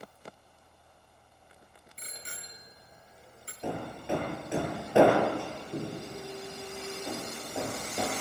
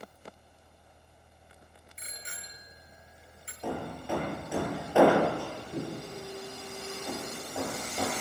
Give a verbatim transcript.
(no speech)